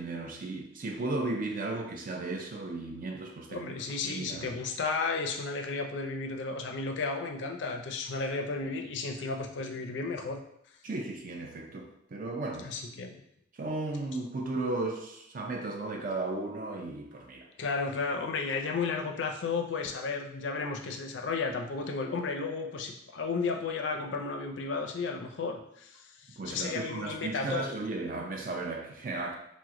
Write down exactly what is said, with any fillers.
dinero. Si, si puedo vivir de algo que sea de eso y mientras pues tengo Hombre, sí, sí, si te tranquilidad. gusta, es una alegría poder vivir de lo... O sea, a mí lo que hago me encanta, entonces es una alegría poder vivir y si encima pues puedes vivir bien, mejor. Sí, sí, sí, en efecto. Pero bueno, Así que, son futuros, o sea, metas, ¿no? De cada uno y pues mira. claro, claro, hombre, ya, ya a muy largo plazo, pues a ver, ya veremos qué se desarrolla. Tampoco tengo el... Hombre, y luego, pues si algún día puedo llegar a comprarme un avión privado, sí, a lo mejor. Pues Esa si sería haces mi, mi unas meta pistas, dos. oye, hazme saber a qué, a